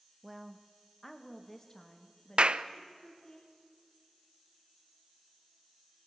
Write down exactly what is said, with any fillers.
Well, I will this time, but how can you repeat?